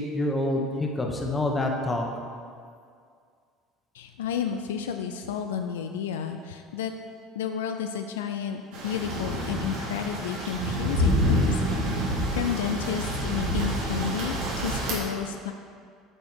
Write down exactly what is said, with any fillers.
your own hiccups and all that talk. I am officially sold on the idea that the world is a giant, beautiful, and incredibly confusing place. From dentists in Italy to schools